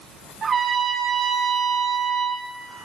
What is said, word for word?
(no speech)